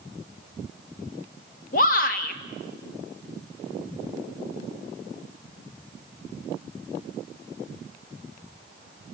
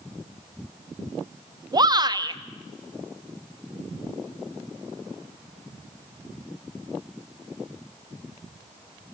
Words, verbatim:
Why?